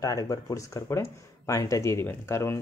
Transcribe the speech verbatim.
আরেকবার পরিষ্কার করে পানিটা দিয়ে দিবেন, কারণ